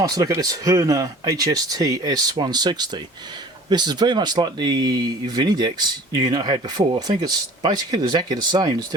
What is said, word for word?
Let's look at this Hörner H S T S one sixty. This is very much like the Vinidex unit I had before. I think it's basically exactly the same. It's